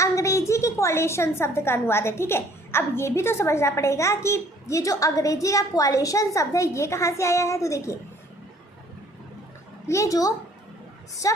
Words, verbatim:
अंग्रेजी के कोलेशन शब्द का अनुवाद है। ठीक है, अब ये भी तो समझना पड़ेगा कि ये जो अंग्रेजी का कोलेशन शब्द है ये कहाँ से आया है। तो देखिए, ये जो शब्द